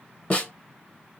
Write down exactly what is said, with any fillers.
(no speech)